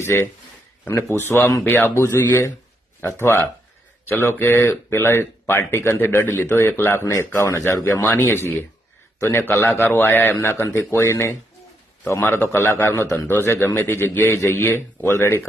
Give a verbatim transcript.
છે એમને પૂછવામાં બી આવવું જોઈએ, અથવા ચલો કે પેલા પાર્ટી કંથી દંડ લીધો એક લાખ ને એકાવન હજાર રૂપિયા માનીએ છીએ, તો ને કલાકારો આયા એમના કંથી કોઈ નહીં, તો અમારો તો કલાકારનો ધંધો છે, ગમે તે જગ્યાએ જઈએ ઓલરેડી